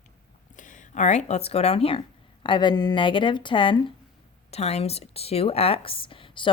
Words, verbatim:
All right, let's go down here. I have a negative ten times two x. So